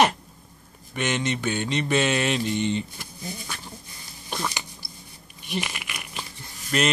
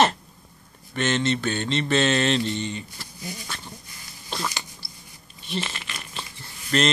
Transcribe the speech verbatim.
Benny, Benny, Benny.